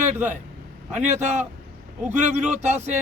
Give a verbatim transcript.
થાય, અન્યથા ઉગ્ર વિરોધ થશે।